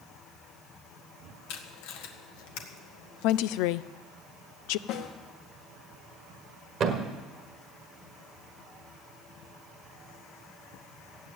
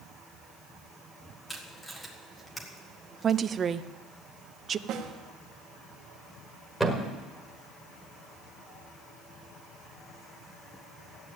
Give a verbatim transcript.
twenty-three. J